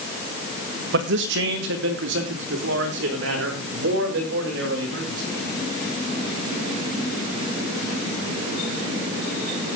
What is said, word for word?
But this change had been presented to Florence in a manner more than ordinarily emergency.